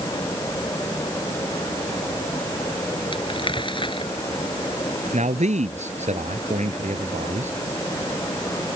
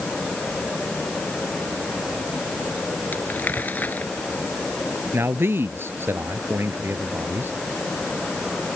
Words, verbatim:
Now these, said I, pointing to the little body,